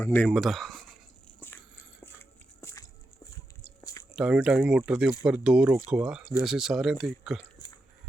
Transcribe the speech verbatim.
ਨਿੰਮ ਦਾ। ਟਾਵੀਂ ਟਾਵੀਂ ਮੋਟਰ ਦੇ ਉੱਪਰ ਦੋ ਰੁੱਖ ਵਾ, ਵੈਸੇ ਸਾਰਿਆਂ 'ਤੇ ਇੱਕ